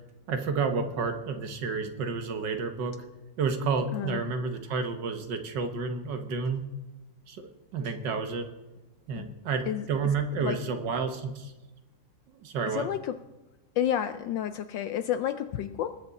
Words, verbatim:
I forgot what part of the series, but it was a later book. It was called, uh, I remember the title was The Children of Dune. So I think that was it. And I is, don't remember, it, it like, was a while since, sorry, is what? It like a, yeah, no, it's okay. Is it like a prequel?